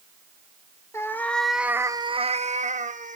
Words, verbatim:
(no speech)